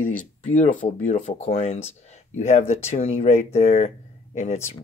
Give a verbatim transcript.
These beautiful, beautiful coins. You have the toonie right there, and it's